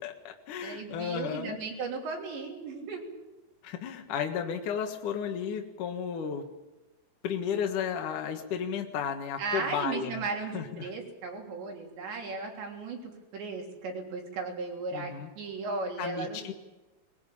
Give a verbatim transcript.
Aí viu, ainda Aham. bem que eu não comi. Ainda bem que elas foram ali como primeiras a a experimentar, né, a Ai, me cobaia. chamaram de fresca, horrores. "Ai, ela tá muito fresca depois que ela veio morar Uhum. aqui, olha, Tá ela não" metida.